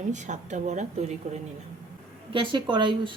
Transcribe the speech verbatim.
আমি সাতটা বড়া তৈরি করে নিলাম। গ্যাসে কড়াই বসিয়ে